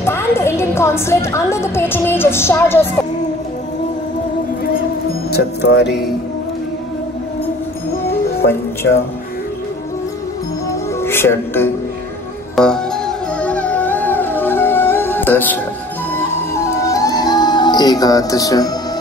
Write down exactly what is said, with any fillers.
and the Indian Consulate under the patronage of Sharjah. Chatvari Pancha Shat Dasha Egadasha